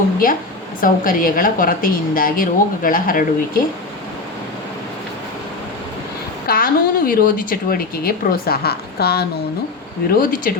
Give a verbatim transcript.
ಆರೋಗ್ಯ ಸೌಕರ್ಯಗಳ ಕೊರತೆಯಿಂದಾಗಿ ರೋಗಗಳ ಹರಡುವಿಕೆ. ಕಾನೂನು ವಿರೋಧಿ ಚಟುವಟಿಕೆಗೆ ಪ್ರೋತ್ಸಾಹ. ಕಾನೂನು ವಿರೋಧಿ ಚಟುವಟಿಕೆ